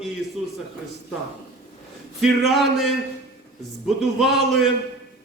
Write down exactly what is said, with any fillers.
Ісуса Христа. Ці рани збудували